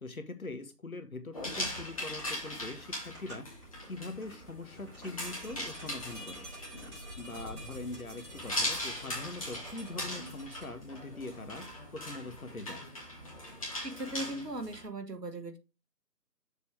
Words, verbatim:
তো সেক্ষেত্রে স্কুলের ভেতর থেকে শুরু করা প্রকল্পে শিক্ষার্থীরা কিভাবে সমস্যা চিহ্নিত ও সমাধান করে, বা ধরেন যে আরেকটি কথা যে সাধারণত কী ধরনের সমস্যার মধ্যে দিয়ে তারা প্রথম অবস্থাতে যায়? শিক্ষার্থীরা কিন্তু অনেক সময় যোগাযোগের